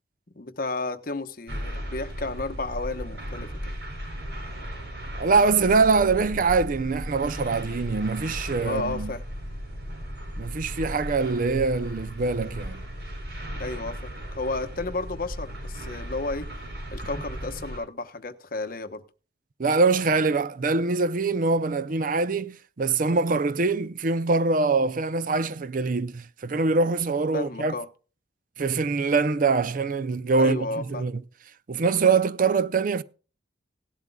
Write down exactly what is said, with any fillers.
بتاع تيموسي بيحكي عن أربع عوالم مختلفة كده. لا بس ده، لا ده بيحكي عادي ان احنا بشر عاديين يعني، مفيش اه اه فاهم. مفيش فيه حاجة اللي هي اللي في بالك يعني. أيوه آه، فاهم. هو التاني برضو بشر، بس اللي هو إيه، الكوكب اتقسم لأربع حاجات خيالية برضو. لا ده مش خيالي بقى، ده الميزة فيه ان هو بني ادمين عادي، بس هما قارتين، فيهم قارة فيها ناس عايشة في الجليد، فكانوا بيروحوا يصوروا مش فاهمك عارف اه. في فنلندا عشان الجو هناك أيوه في اه فاهم. فنلندا. وفي نفس الوقت القارة التانية